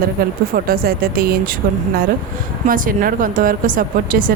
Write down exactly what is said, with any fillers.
అందరూ కలిపి ఫొటోస్ అయితే తీయించుకుంటున్నారు. మా చిన్నోడు కొంతవరకు సపోర్ట్ చేశారు.